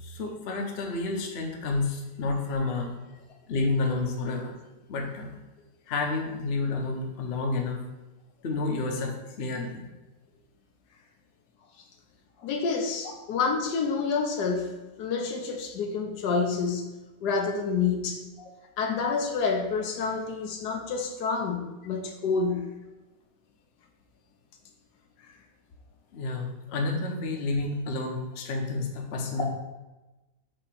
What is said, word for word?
So perhaps the real strength comes not from uh, living alone forever, but uh, having lived alone long enough to know yourself clearly. Because once you know yourself, relationships become choices rather than needs. And that is where personality is not just strong but whole. Yeah, another way living alone strengthens the personal